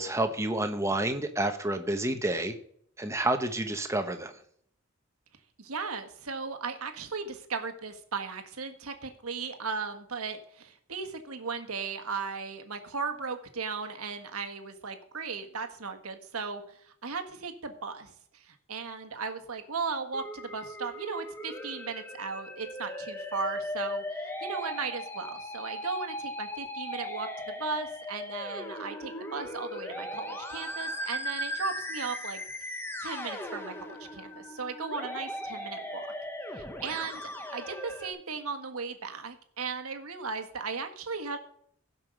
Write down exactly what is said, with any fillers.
help you unwind after a busy day, and how did you discover them? Yeah, so I actually discovered this by accident technically, um, but basically one day I my car broke down and I was like, "Great, that's not good." So I had to take the bus. And I was like, "Well, I'll walk to the bus stop. You know, it's fifteen minutes out. It's not too far, so you know, I might as well." So I go and I take my fifteen-minute walk to the bus, and then I take the bus all the way to my college campus, and then it drops me off like ten minutes from my college campus. So I go on a nice ten-minute walk. And I did the same thing on the way back, and I realized that I actually had